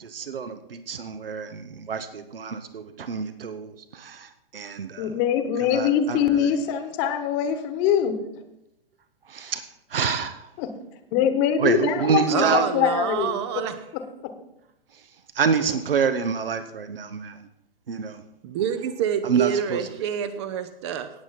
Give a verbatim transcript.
just sit on a beach somewhere and watch the iguanas go between your toes. And uh, maybe, maybe I, he I, needs some time away from you. maybe Wait, who needs time? Oh, no. I need some clarity in my life right now, man. You know, Beauty said I'm get her a shed for her stuff.